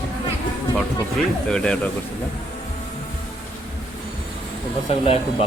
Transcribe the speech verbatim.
Hot coffee তো এটা order করছিলাম। বাচ্চাগুলো একটু